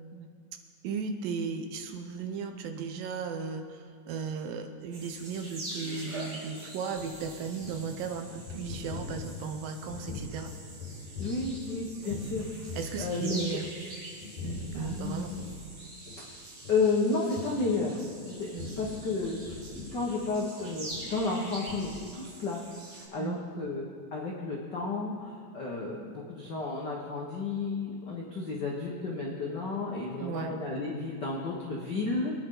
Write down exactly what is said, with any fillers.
eu des souvenirs, tu as déjà, heu heu, eu des souvenirs de de de de toi avec ta famille dans un cadre un peu plus différent, par exemple en vacances et cetera? Oui, oui, bien sûr. Est-ce que c'est les Heu, meilleurs? Ou pas vraiment? Heu, non, c'est pas meilleur. C'est parce que quand je pense, heu, dans l'enfance, on était tous là. Alors qu'avec le temps, heu, beaucoup de gens on a grandi, on est tous des adultes maintenant et vraiment on Ouais. est allés vivre dans d'autres villes.